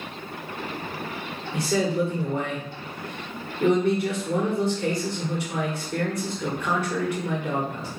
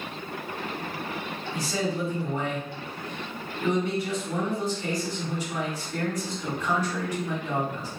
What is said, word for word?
He said, looking away, "It would be just one of those cases in which my experiences go contrary to my dogmas.